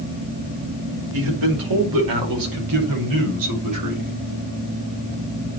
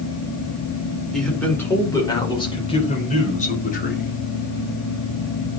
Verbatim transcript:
He had been told that Atlas could give him news of the tree.